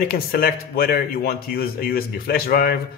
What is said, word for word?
You can select whether you want to use a U S B flash drive